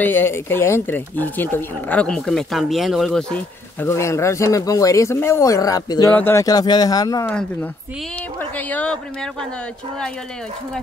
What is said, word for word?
Que ella entre y siento bien raro, como que me están viendo o algo así. Algo bien raro, si me pongo erizo me voy rápido. Yo la otra vez que la fui a dejar no la sentí nada. Sí, porque yo primero cuando Chuga, yo le digo, Chuga,